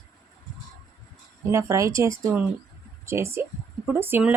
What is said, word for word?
ఇలా ఫ్రై చేస్తూ చేసి ఇప్పుడు సిమ్లో